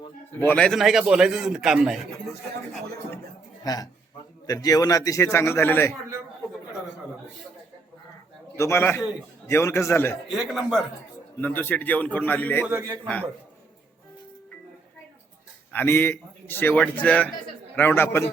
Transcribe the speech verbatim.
बोलायचं नाही का बोलायचं काम नाही. हा तर जेवण अतिशय चांगलं झालेलं आहे. तुम्हाला जेवण कसं झालं? एक नंबर. नंदू शेठ जेवण करून आलेले आहेत. हा आणि शेवटचं राऊंड आपण